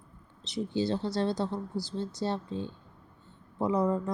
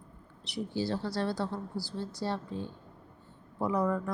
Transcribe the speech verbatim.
শুকিয়ে যখন যাবে তখন বুঝবেন যে আপনি পোলাও রান্না